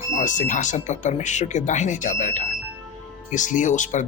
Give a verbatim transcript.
और सिंहासन पर परमेश्वर के दाहिने जा बैठा, इसलिए उस पर